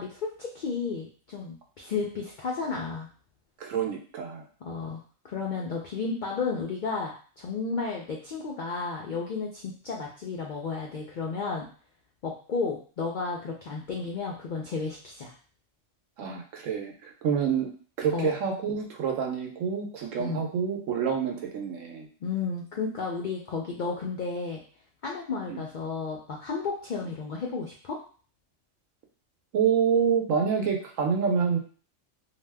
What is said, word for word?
솔직히 좀 비슷비슷하잖아. 그러니까. 어, 그러면 너 비빔밥은 우리가 정말 내 친구가 여기는 진짜 맛집이라 먹어야 돼. 그러면 먹고 너가 그렇게 안 땡기면 그건 제외시키자. 아, 그래. 그러면 그렇게 어, 하고 돌아다니고 음, 구경하고 올라오면 되겠네. 음, 그러니까 우리 거기 너 근데 한옥마을 음. 가서 막 한복 체험 이런 거 해보고 싶어? 오, 만약에 가능하면